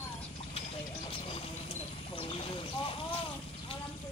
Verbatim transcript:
Oo, alam ko